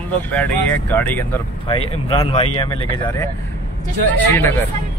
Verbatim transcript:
हम लोग बैठ गए हैं गाड़ी के अंदर। भाई इमरान भाई हमें लेके जा रहे हैं श्रीनगर।